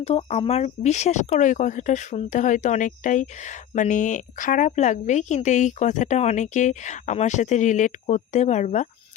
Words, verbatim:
তো আমার বিশ্বাস করো এই কথাটা শুনতে হয়তো অনেকটাই মানে খারাপ লাগবে, কিন্তু এই কথাটা অনেকে আমার সাথে রিলেট করতে পারবা।